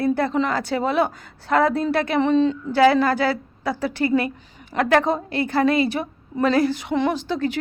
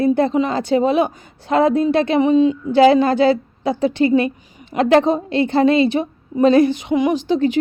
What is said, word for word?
দিন তো এখনও আছে বলো, সারা দিনটা কেমন যায় না যায় তার তো ঠিক নেই। আর দেখো এইখানে এই যে মানে সমস্ত কিছু